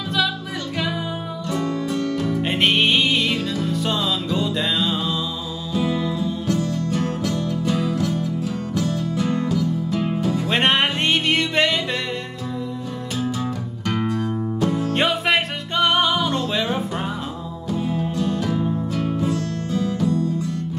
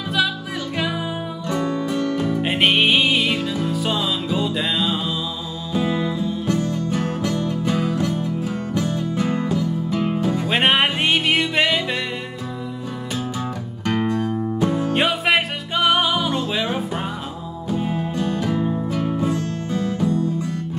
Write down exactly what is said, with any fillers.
Up, little girl, and the evening sun go down. When I leave you, baby, your face is gonna wear a frown.